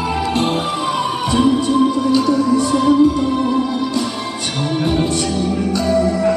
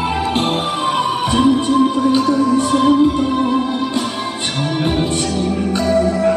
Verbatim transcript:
(no speech)